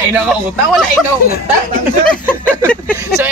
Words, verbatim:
Ay, naka-utang. Wala ikaw utang. So,